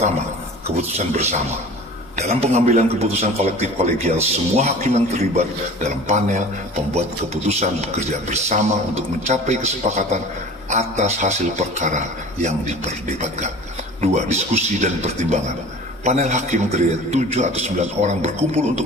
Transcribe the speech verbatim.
Pertama, keputusan bersama. Dalam pengambilan keputusan kolektif kolegial, semua hakim yang terlibat dalam panel pembuat keputusan bekerja bersama untuk mencapai kesepakatan atas hasil perkara yang diperdebatkan. Dua, diskusi dan pertimbangan. Panel hakim terdiri dari tujuh atau sembilan orang berkumpul untuk